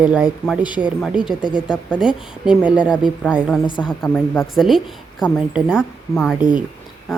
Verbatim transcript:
Like ಮಾಡಿ, share ಮಾಡಿ, ಜೊತೆಗೆ ತಪ್ಪದೆ ನಿಮ್ಮೆಲ್ಲರ ಅಭಿಪ್ರಾಯಗಳನ್ನು ಸಹ ಕಮೆಂಟ್ ಬಾಕ್ಸಲ್ಲಿ ಕಮೆಂಟನ್ನು ಮಾಡಿ.